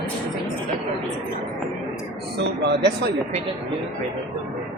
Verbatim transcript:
So uh, that's why you created you created